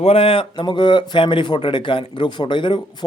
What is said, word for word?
അതുപോലെ നമുക്ക് family photo എടുക്കാൻ, ഗ്രൂപ്പ് ഫോട്ടോ, ഇതൊരു